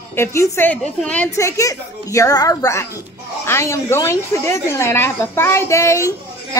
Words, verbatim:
If you said Disneyland tickets, you're all right. I am going to Disneyland. I have a five-day